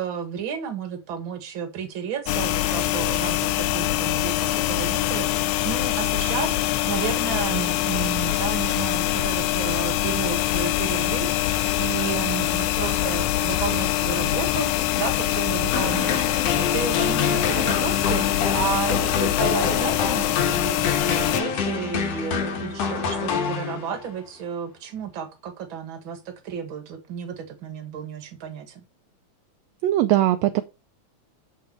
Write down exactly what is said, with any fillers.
э, время может помочь э, притереться вот к вопросам каким-то конфликтам, что-то возникнет. Ну, а сейчас, наверное, м, да, нужно учитывать э, период, э, перерыв и м, просто выполнять свою работу, да, которую вы выполняете. И ты уже не фокусируешься, а пытаешься, да, там, работать или э, что-то что-то перерабатывать. Э, Почему так? Как это она от вас так требует? Вот мне вот этот момент был не очень понятен. Ну да, пото